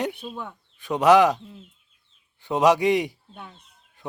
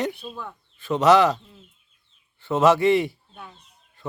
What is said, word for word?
শোভা। শোভা? শোভা কি?